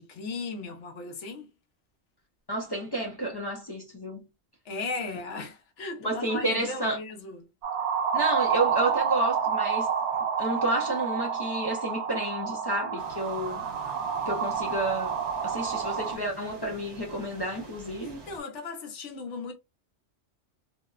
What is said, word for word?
crime, alguma coisa assim? Nossa, tem tempo que eu não assisto, viu? É, Mas tá assim, numa review interessante. mesmo. Não, eu, eu até gosto, mas eu não tô achando uma que, assim, me prende, sabe? Que eu, que eu consiga assistir. Se você tiver uma pra me recomendar, inclusive. Então, eu tava assistindo uma muito